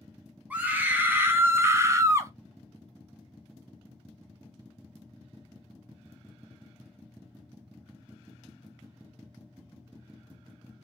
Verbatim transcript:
(no speech)